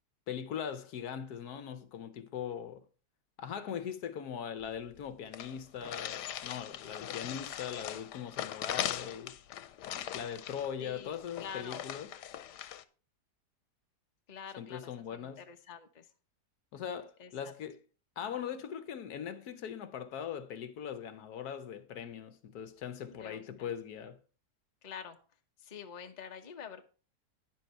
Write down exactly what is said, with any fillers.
películas gigantes, ¿no? No sé, como tipo, ajá, como dijiste, como la del último pianista, no, la del pianista, la del último samurái, la de Troya, todas Sí, esas claro, películas claro, siempre claro, son esas son buenas. interesantes. O sea, las Exacto. que... Ah, bueno, de hecho creo que en, en Netflix hay un apartado de películas ganadoras de premios, entonces chance por De ahí te Oscar. puedes guiar. Claro. Sí, voy a entrar allí, voy a ver